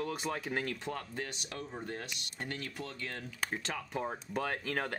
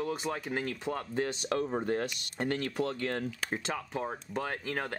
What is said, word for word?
it looks like, and then you plop this over this, and then you plug in your top part. But, you know, the